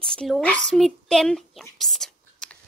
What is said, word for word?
los mit dem Herbst.